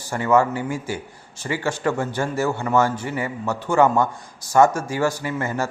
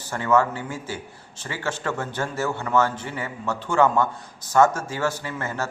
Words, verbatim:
શનિવાર નિમિત્તે શ્રી કષ્ટભંજન દેવ હનુમાનજીને મથુરામાં સાત દિવસની મહેનત